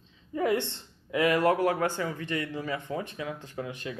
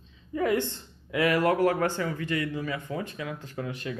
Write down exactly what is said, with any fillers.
E é isso. É, logo logo vai sair um vídeo aí na minha fonte, que eu não tô esperando chegar.